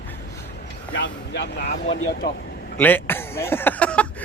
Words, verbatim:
ยำยำน้ำวันเดียวจบเละ